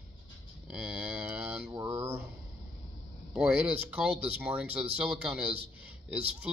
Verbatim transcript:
And we're, boy, it is cold this morning, so the silicone is, is fluid.